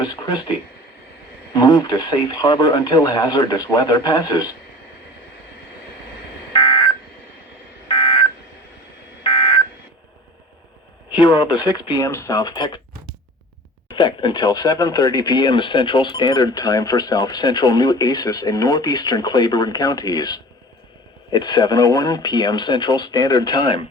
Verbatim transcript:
Christi. Move to safe harbor until hazardous weather passes. Here are the six p m South Texas effect until seven thirty p m Central Standard Time for South Central Nueces and northeastern Claiborne counties. At seven oh one p m Central Standard Time,